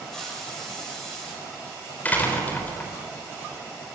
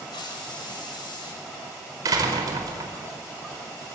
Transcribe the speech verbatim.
(no speech)